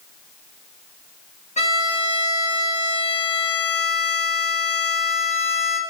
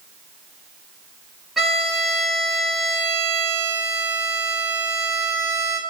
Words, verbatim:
(no speech)